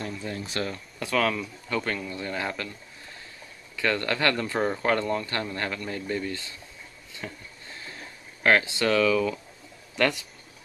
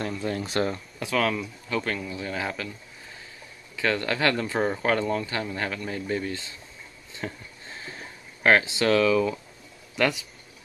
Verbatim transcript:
same thing, so that's what I'm hoping is going to happen, because I've had them for quite a long time and they haven't made babies. Alright, so that's